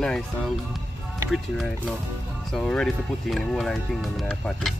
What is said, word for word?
Nice and pretty right now. So we're ready to put in the whole I think in the pot.